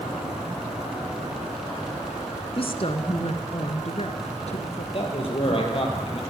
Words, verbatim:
This guy who went on to go. That was where I thought